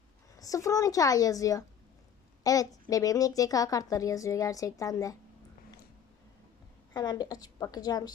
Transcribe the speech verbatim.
sıfır on iki A yazıyor. Evet, bebeğimin ilk zeka kartları yazıyor gerçekten de. Hemen bir açıp bakacağım